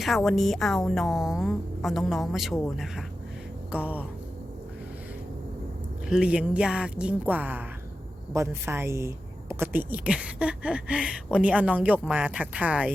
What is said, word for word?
ค่ะวันนี้เอาน้องเอาน้องๆมาโชว์นะคะก็เลี้ยงยากยิ่งกว่าบอนไซปกติอีก วันนี้เอาน้องหยกมาทักทาย